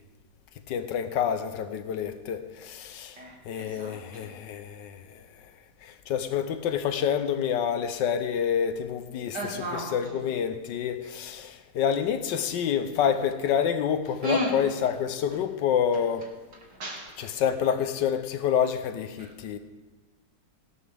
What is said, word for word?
che ti entra in casa, tra virgolette, e, e, cioè soprattutto rifacendomi alle serie tivù viste su questi esatto. argomenti. E all'inizio sì, fai per creare gruppo, però mm. poi sai, questo gruppo c'è sempre la questione psicologica di chi ti